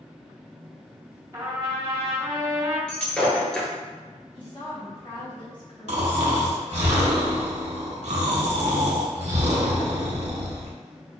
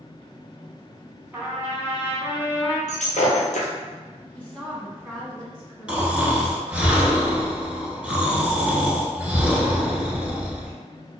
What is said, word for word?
He saw her proud lips curl.